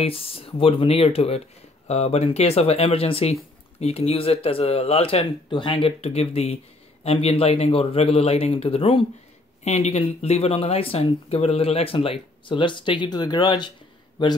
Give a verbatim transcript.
nice wood veneer to it. Uh, but in case of an emergency, you can use it as a lantern to hang it to give the ambient lighting or regular lighting into the room. And you can leave it on the nightstand, give it a little accent light. So let's take you to the garage.